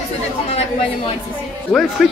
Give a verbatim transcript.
On en a accompagnement ici. Ouais, frites.